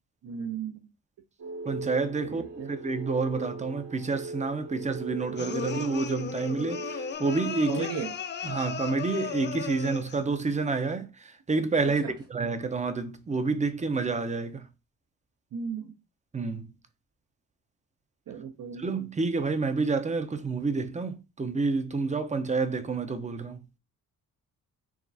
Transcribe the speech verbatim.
हम्म। पंचायत देखो। ठीक है। फिर एक दो और बताता हूँ मैं, पिक्चर्स नाम है, पिक्चर्स भी नोट करके रख लो, वो जब टाइम मिले। वो भी एक ही। कॉमेडी है? हाँ कॉमेडी। एक ही सीजन, उसका दो सीजन आया है, लेकिन तो पहला ही अच्छा। देखने लायक है, तो हाँ तो वो भी देख के मजा आ जाएगा। हम्म। हम्म। चलो कोई चलो नहीं। ठीक है भाई, मैं भी जाता हूँ यार, कुछ मूवी देखता हूँ, तुम भी तुम जाओ पंचायत देखो, मैं तो बोल रहा हूँ।